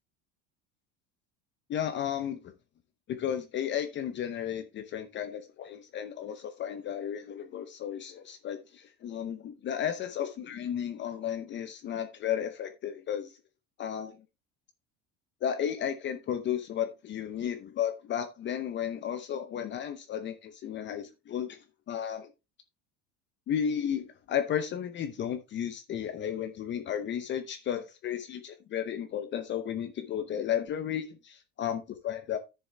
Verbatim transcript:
Yeah, um, because A I can generate different kind of things and also find very reliable sources. But um, the essence of learning online is not very effective because um, the A I can produce what you need. But back then, when also when I am studying in senior high school, um, we I personally don't use A I when doing our research because research is very important. So we need to go to a library um to find out.